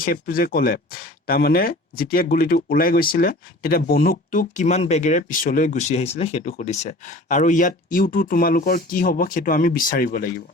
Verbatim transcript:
শেপটো যে ক'লে তাৰমানে যেতিয়া গুলিটো ওলাই গৈছিলে তেতিয়া বন্দুকটো কিমান বেগেৰে পিছলৈ গুচি আহিছিলে সেইটো সুধিছে আৰু ইয়াত ইউটো তোমালোকৰ কি হ'ব সেইটো আমি বিচাৰিব লাগিব